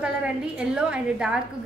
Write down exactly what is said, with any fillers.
colour అండి, yellow and dark